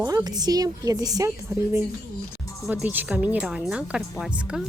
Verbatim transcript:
По акції п'ятдесят гривень. Водичка мінеральна, карпатська,